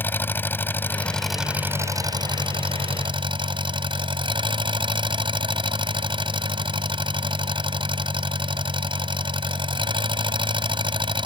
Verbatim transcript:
(no speech)